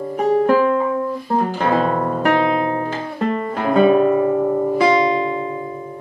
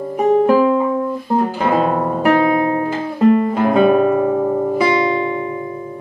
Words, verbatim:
(no speech)